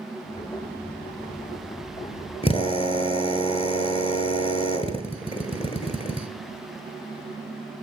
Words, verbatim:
(no speech)